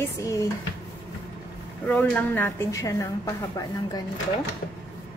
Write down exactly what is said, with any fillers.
is i-roll lang natin siya ng pahaba ng ganito.